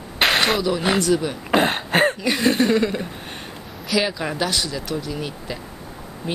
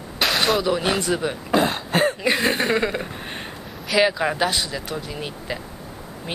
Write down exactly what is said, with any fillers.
ちょうど人数分部屋からダッシュで取りに行って